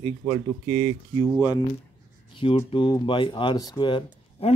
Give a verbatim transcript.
equal to k q one q two by r square.